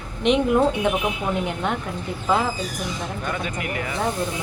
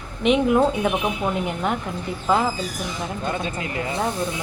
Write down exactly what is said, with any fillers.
நீங்களும் இந்த பக்கம் போனீங்கன்னா கண்டிப்பாக வில்சன் கார்டன் ஒரு